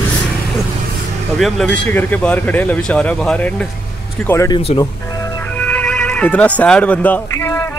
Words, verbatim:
अभी हम लविश के घर के बाहर खड़े हैं, लविश आ रहा है बाहर एंड उसकी कॉलर ट्यून सुनो, इतना सैड बंदा।